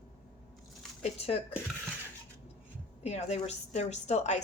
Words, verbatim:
it took, you know, they were, there were still ice